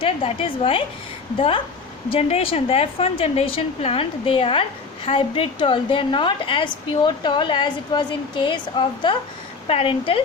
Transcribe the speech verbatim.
That is why the generation, the F one generation plant, they are hybrid tall. They are not as pure tall as it was in case of the parental